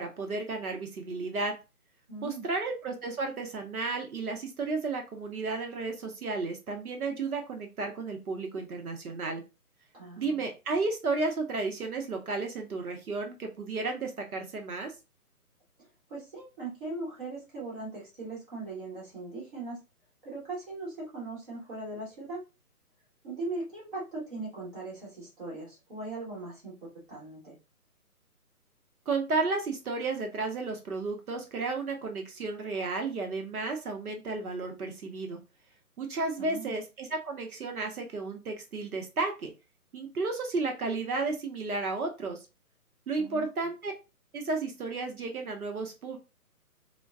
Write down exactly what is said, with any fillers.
para poder ganar visibilidad. Mm, Mostrar el proceso artesanal y las historias de la comunidad en redes sociales también ayuda a conectar con el público internacional. ah. Dime, ¿hay historias o tradiciones locales en tu región que pudieran destacarse más? Pues sí, aquí hay mujeres que bordan textiles con leyendas indígenas, pero casi no se conocen fuera de la ciudad. Dime, ¿qué impacto tiene contar esas historias? ¿O hay algo más importante? Contar las historias detrás de los productos crea una conexión real y además aumenta el valor percibido. Muchas Mm, veces esa conexión hace que un textil destaque, incluso si la calidad es similar a otros. Lo mm. importante es que esas historias lleguen a nuevos públicos